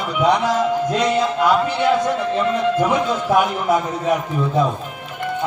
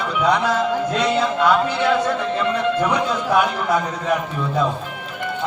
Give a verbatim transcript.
બધાના જે અહીંયા આપી રહ્યા છે ને એમને જબરજસ્ત તાળીઓના ગણગડાટથી વધાવો.